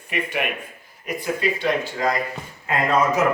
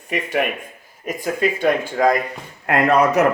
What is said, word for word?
fifteenth. It's the fifteenth today, and I've got a